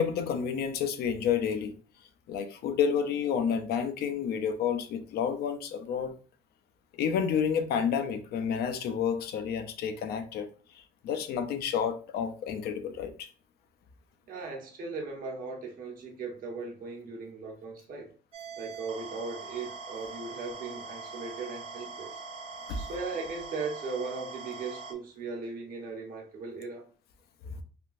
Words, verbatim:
about the conveniences we enjoy daily, like food delivery, online banking, video calls with loved ones abroad. Even during a pandemic, we managed to work, study, and stay connected. That's nothing short of incredible, right? Yeah, I still remember how technology kept the world going during lockdowns, right? Like uh, without it, uh, we would have been isolated and helpless. So yeah, I guess that's uh, one of the biggest proofs we are living in a remarkable era.